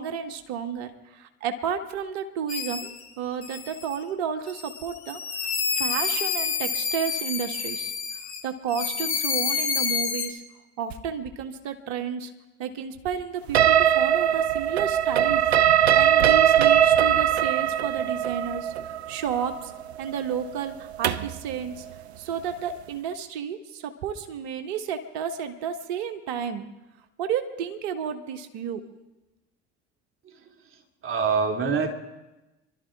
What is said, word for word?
and stronger. Apart from the tourism, uh, that the Tollywood also support the fashion and textiles industries. The costumes worn in the movies often becomes the trends, like inspiring the people to follow the similar styles, and this leads to the sales for the designers, shops, and the local artisans, so that the industry supports many sectors at the same time. What do you think about this view? Uh, when I